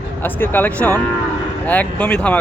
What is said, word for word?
আজকের কালেকশন একদমই ধামাকা।